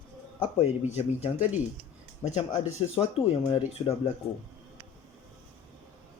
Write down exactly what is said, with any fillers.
Apa yang dibincang-bincang tadi? Macam ada sesuatu yang menarik sudah berlaku.